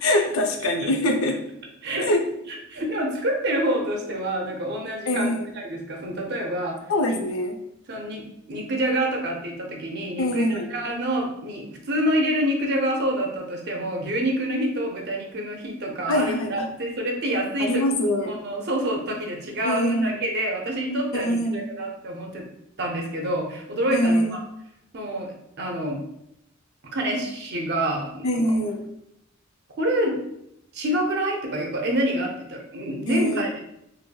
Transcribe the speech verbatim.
確かに。でも作ってる方としては、なんか同じ感じないですか？その例えば、そうですね。そのに肉じゃがとかって言った時に、肉じゃがのに普通の入れる肉じゃがはそうだったとしても、牛肉の日と豚肉の日とかあるからって、それって安い時のそうそう時で違うだけで、私にとっては肉じゃがだって思ってたんですけど、驚いたのは、もうあの彼氏が、これ違くないとか言うから、え、何がって言ったら、前回